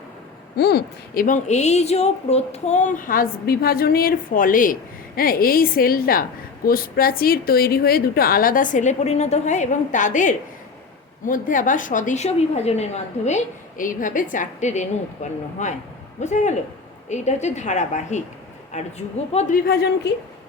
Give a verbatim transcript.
হুম এবং এই যে প্রথম হাস বিভাজনের ফলে হ্যাঁ এই সেলটা কোষপ্রাচীর তৈরি হয়ে দুটো আলাদা সেলে পরিণত হয় এবং তাদের মধ্যে আবার সদিশ বিভাজনের মাধ্যমে এইভাবে চারটে রেণু উৎপন্ন হয়। বোঝা গেল? এইটা হচ্ছে ধারাবাহিক। আর যুগপৎ বিভাজন কি?